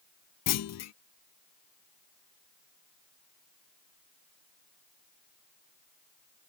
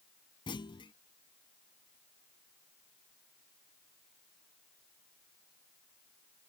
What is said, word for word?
(no speech)